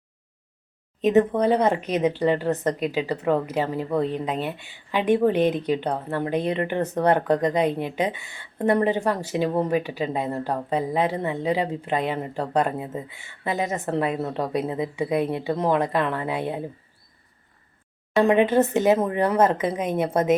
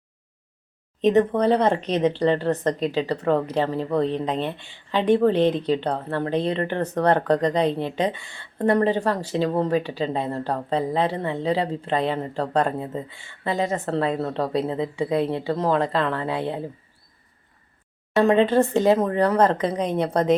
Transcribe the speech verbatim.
ഇതുപോലെ വർക്ക് ചെയ്തിട്ടുള്ള ഡ്രസ്സൊക്കെ ഇട്ടിട്ട് പ്രോഗ്രാമിന് പോയിട്ടുണ്ടെങ്കിൽ അടിപൊളിയായിരിക്കും കേട്ടോ. നമ്മുടെ ഈ ഒരു ഡ്രസ്സ് വർക്കൊക്കെ കഴിഞ്ഞിട്ട് നമ്മളൊരു ഫംഗ്ഷന് പോകുമ്പോൾ ഇട്ടിട്ടുണ്ടായിരുന്നു കേട്ടോ. അപ്പോൾ എല്ലാവരും നല്ലൊരു അഭിപ്രായമാണ് കേട്ടോ പറഞ്ഞത്. നല്ല രസമുണ്ടായിരുന്നു കേട്ടോ. പിന്നെ ഇത് ഇട്ട് കഴിഞ്ഞിട്ട് മോളെ കാണാനായാലും നമ്മുടെ ഡ്രസ്സിലെ മുഴുവൻ വർക്കും കഴിഞ്ഞപ്പോൾ അതേ